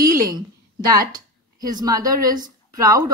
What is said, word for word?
feeling that his mother is proud